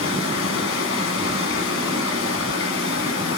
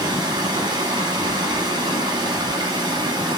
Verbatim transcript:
(no speech)